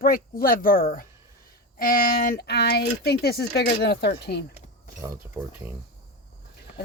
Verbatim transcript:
brake lever. And I think this is bigger than a thirteen. Oh, it's a fourteen.